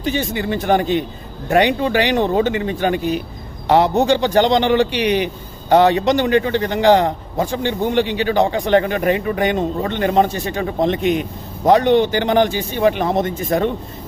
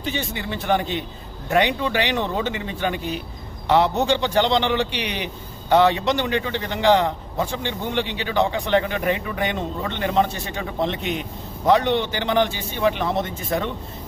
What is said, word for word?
పూర్తి చేసి నిర్మించడానికి, డ్రైన్ టు డ్రైన్ రోడ్డు నిర్మించడానికి, ఆ భూగర్భ జల వనరులకి ఇబ్బంది ఉండేటువంటి విధంగా వర్షపు నీరు భూమిలోకి ఇంకేటువంటి అవకాశం లేకుండా డ్రైన్ టు డ్రైన్ రోడ్లు నిర్మాణం చేసేటువంటి పనులకి వాళ్ళు తీర్మానాలు చేసి వాటిని ఆమోదించేశారు.